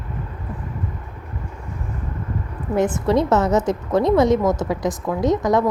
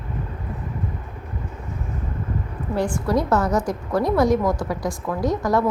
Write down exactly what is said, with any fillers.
వేసుకొని బాగా తిప్పుకొని మళ్ళీ మూత పెట్టేసుకోండి. అలా